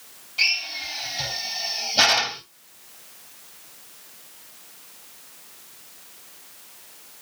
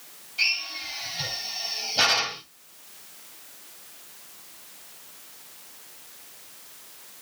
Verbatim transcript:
(no speech)